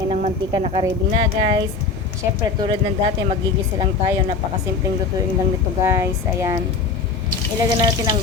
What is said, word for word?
ng mantika naka-ready na guys. Syempre tulad ng dati magigisa lang tayo, napakasimpleng lutuin lang nito guys. Ayan, ilagay na natin ang